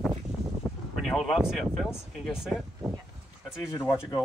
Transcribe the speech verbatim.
When you hold it up, see how it feels? Can you guys see it? Yeah. It's easier to watch it go